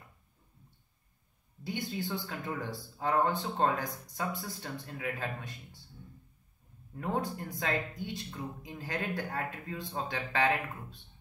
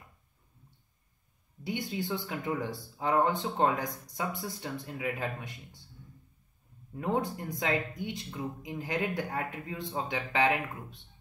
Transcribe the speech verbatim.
These resource controllers are also called as subsystems in Red Hat machines. Nodes inside each group inherit the attributes of their parent groups.